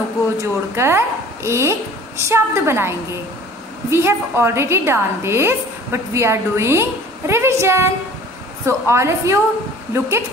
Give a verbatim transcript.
को जोड़कर एक शब्द बनाएंगे। We have already done this, but we are doing revision. So all of you look at